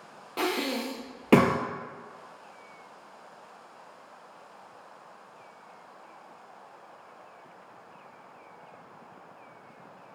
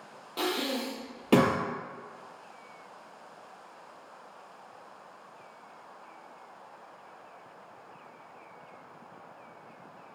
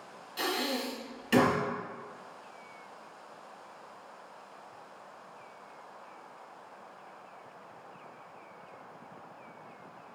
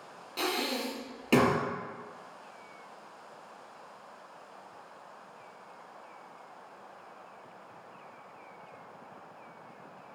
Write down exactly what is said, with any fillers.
(no speech)